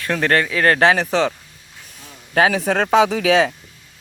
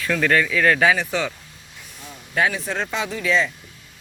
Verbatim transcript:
সুন্দর, এটা ডাইনোসর। ডাইনোসরের পা দুইটা,